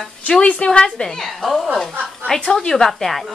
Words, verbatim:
Julie's new husband. Yeah. Oh. I told you about that.